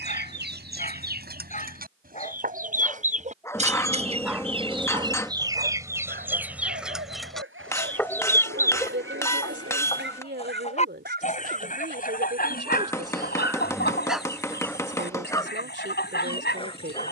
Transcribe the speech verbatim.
Sheet for those colored paper.